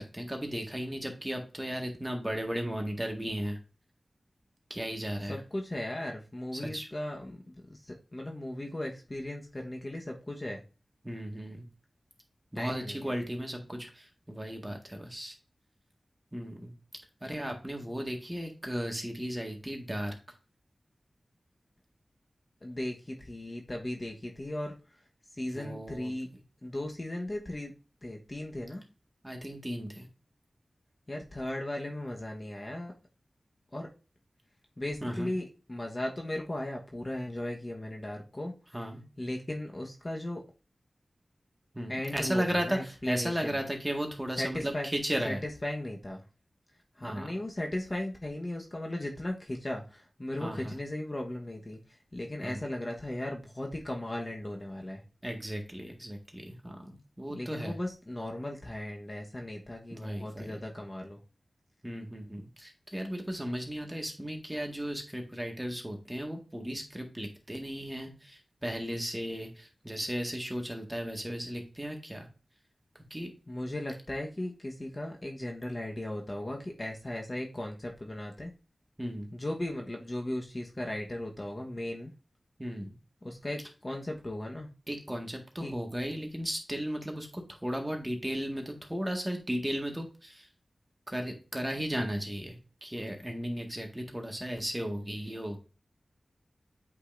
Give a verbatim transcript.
सकते हैं, कभी देखा ही नहीं, जबकि अब तो यार इतना बड़े बड़े मॉनिटर भी हैं, क्या ही जा रहा है। सब कुछ है यार मूवीज सच। का। स- मतलब मूवी को एक्सपीरियंस करने के लिए सब कुछ है। हम्म हम्म बहुत टाइम अच्छी नहीं है। क्वालिटी में सब कुछ, वही बात है बस। हम्म अरे आपने वो देखी है, एक सीरीज आई थी डार्क। देखी थी तभी देखी थी। और सीजन थ्री, वो दो सीजन थे, थ्री थे, तीन थे ना? आई थिंक तीन थे। यार थर्ड वाले में मज़ा नहीं आया। और हाँ हाँ बेसिकली मज़ा तो मेरे को आया, पूरा एंजॉय किया मैंने डार्क को। हाँ। लेकिन उसका जो हम्म एंड ऐसा वो लग था रहा ना, था, ऐसा लग रहा एक्सप्लेनेशन, था कि वो थोड़ा सा मतलब सेटिस्फाई खींच रहा है। सेटिस्फाइंग नहीं था। हाँ नहीं, हाँ वो सेटिस्फाइंग था ही नहीं उसका। मतलब जितना खींचा, मेरे को हाँ हाँ खींचने से भी प्रॉब्लम नहीं थी। लेकिन हाँ। ऐसा लग रहा था यार बहुत ही कमाल एंड होने वाला है। एग्जैक्टली एग्जैक्टली हाँ, वो तो लेकिन वो है। बस नॉर्मल था एंड, ऐसा नहीं था कि वही बहुत ही वही। ज़्यादा कमाल हो। हम्म हम्म हम्म। तो यार मेरे को समझ नहीं आता इसमें क्या, जो स्क्रिप्ट राइटर्स होते हैं वो पूरी स्क्रिप्ट लिखते नहीं हैं पहले से, जैसे जैसे शो चलता है वैसे वैसे लिखते हैं क्या, क्योंकि मुझे लगता है कि किसी का एक जनरल आइडिया होता होगा कि ऐसा ऐसा एक कॉन्सेप्ट बनाते हैं। हम्म जो भी मतलब जो भी उस चीज़ का राइटर होता होगा मेन, हम्म उसका एक कॉन्सेप्ट होगा ना एक कॉन्सेप्ट तो कि होगा ही, लेकिन स्टिल मतलब उसको थोड़ा बहुत डिटेल में तो, थोड़ा सा डिटेल में तो कर करा ही जाना चाहिए कि एंडिंग एग्जैक्टली थोड़ा सा ऐसे होगी, ये हो।